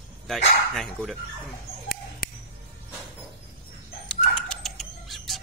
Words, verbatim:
Đây, hai thằng cô đực.